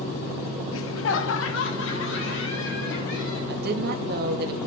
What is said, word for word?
I did not know that it